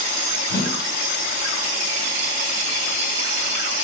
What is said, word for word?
(no speech)